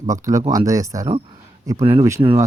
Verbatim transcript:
భక్తులకు అందజేస్తారు. ఇప్పుడు నేను విష్ణు నివాసం